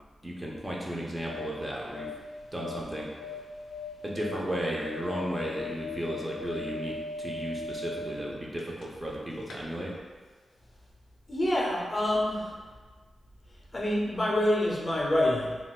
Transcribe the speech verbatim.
you can point to an example of that where you've done something a different way, your own way, that you would feel is like really unique to you specifically, that would be difficult for other people to emulate? Yeah, um, I mean, my writing is my writing.